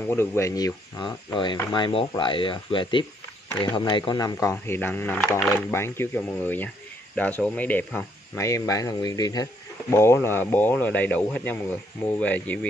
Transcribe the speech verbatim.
không có được về nhiều đó, rồi mai mốt lại về tiếp. Thì hôm nay có năm con thì đăng năm con lên bán trước cho mọi người nha. Đa số máy đẹp không, máy em bán là nguyên riêng hết, bố là bố là đầy đủ hết nha mọi người, mua về chỉ vì